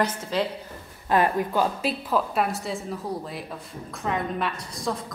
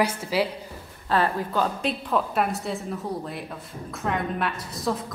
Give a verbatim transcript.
rest of it, uh, we've got a big pot downstairs in the hallway of Crown Matte soft